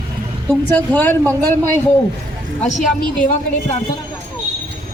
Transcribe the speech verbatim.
तुमचं घर मंगलमय हो अशी आम्ही देवाकडे प्रार्थना करतो.